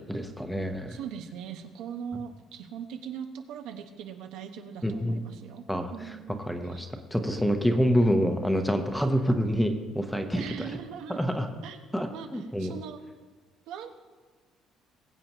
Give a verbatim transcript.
ですかね。そうですね。そこの基本的なところができてれば大丈夫だと思いうんうん。ますよ。あ、わかりました。ちょっとその基本部分を、あの、ちゃんと外さずに抑えていけたらまあ、思う。その不安